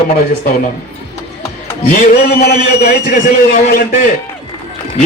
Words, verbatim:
మనం చేస్తా ఉన్నాం. ఈ రోజు మనం ఈ యొక్క ఐచ్ఛిక సెలవు కావాలంటే